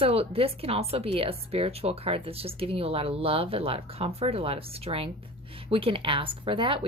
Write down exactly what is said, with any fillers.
So this can also be a spiritual card that's just giving you a lot of love, a lot of comfort, a lot of strength. We can ask for that.